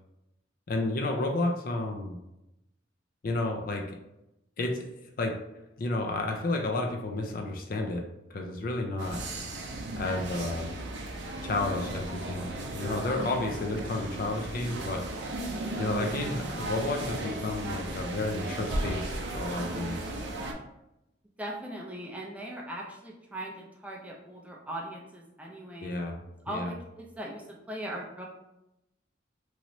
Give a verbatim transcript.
And, you know, Roblox, um, you know, like, it's like, you know, I I feel like a lot of people misunderstand it 'cause it's really not as, uh, childish as it seems. You know, there obviously, there's tons of childish games, but, you know, that game, Roblox has become, like, a very mature space for a lot of games. Definitely, and they are actually trying to target older audiences anyways. Yeah, All the yeah. kids that used to play it are grow